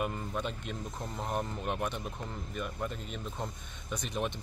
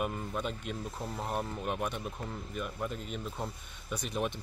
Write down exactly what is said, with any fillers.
weitergegeben bekommen haben oder weiterbekommen, weitergegeben bekommen, dass sich Leute